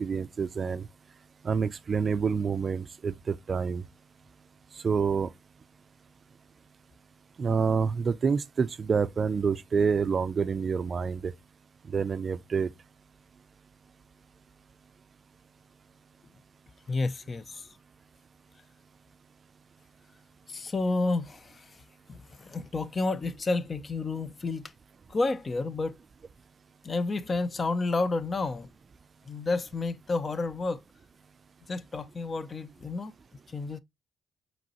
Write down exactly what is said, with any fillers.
experiences and unexplainable moments at the time. So uh, the things that should happen, those stay longer in your mind than any update. Yes, yes. So talking about itself making room feel quieter, but every fan sound louder now. That's make the horror work. Just talking about it, you know, changes